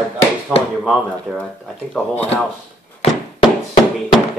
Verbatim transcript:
I was telling your mom out there, I, I think the whole house needs to meet like that.